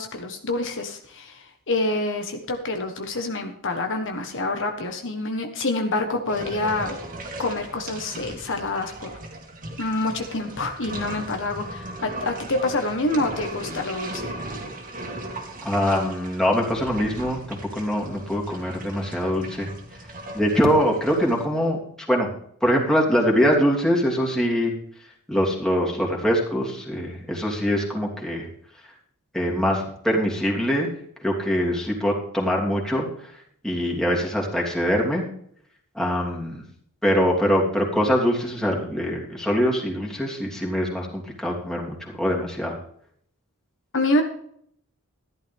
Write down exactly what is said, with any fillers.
que los dulces. Eh, siento que los dulces me empalagan demasiado rápido. Sin, sin embargo, podría comer cosas eh, saladas por mucho tiempo y no me empalago. ¿A, a ti te pasa lo mismo o te gusta lo dulce? Ah, no, me pasa lo mismo. Tampoco no, no puedo comer demasiado dulce. De hecho, creo que no como, pues, bueno, por ejemplo, las, las bebidas dulces, eso sí, los, los, los refrescos, eh, eso sí es como que eh, más permisible. Creo que sí puedo tomar mucho y, y a veces hasta excederme. Am, pero, pero, pero cosas dulces, o sea, eh, sólidos y dulces, sí, sí me es más complicado comer mucho o demasiado. A mí me